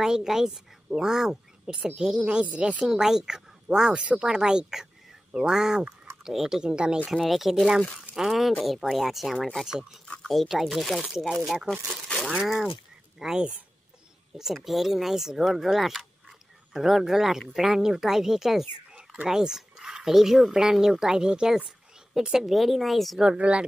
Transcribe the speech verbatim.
bike guys. Wow, it's a very nice racing bike. Wow, super bike. Wow, তো এটি কিন্তু আমি এখানে রেখে দিলাম। এন্ড এরপরে আছে আমার কাছে এই টয় ভেহিকলসটি গাইস, দেখো। Wow guys, it's a very nice road roller. Road roller, brand new toy vehicles guys. Review brand new toy vehicles. It's a very nice road roller